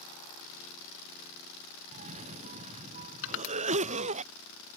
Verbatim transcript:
(no speech)